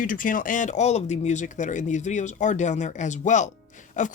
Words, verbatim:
YouTube channel, and all of the music that are in these videos are down there as well. Of